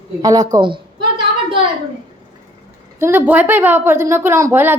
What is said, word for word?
এলা কও তুমি তো ভয় পাই বাবা পর তুমি না করলে আমার ভয় লাগে